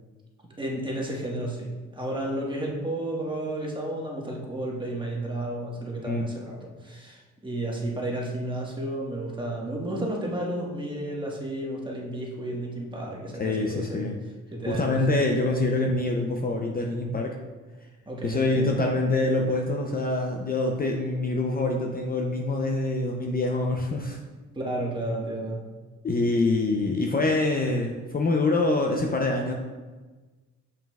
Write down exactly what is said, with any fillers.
En, en ese género, sí. Ahora, en lo que es el pop, rock, esa onda, me gusta el Coldplay, Imagine Dragons, lo que te hablé hace Mm. rato. Y así para ir al gimnasio, me gusta, me, me gustan los temas de los dos mil así, me gusta Limp Bizkit, Linkin Park, esa clase Sí, de sí, cosas que, sí. que te dan Justamente yo considero que mi grupo favorito es Linkin Park. Ok, Yo soy totalmente del opuesto, o sea, yo te- mi grupo favorito tengo el mismo desde dos mil diez más o menos. claro, claro, entiendo. Y, y fue, fue muy duro ese par de años.